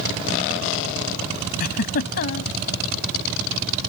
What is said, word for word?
(no speech)